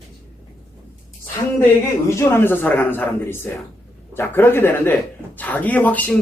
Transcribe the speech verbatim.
상대에게 의존하면서 살아가는 사람들이 있어요. 자, 그렇게 되는데 자기 확신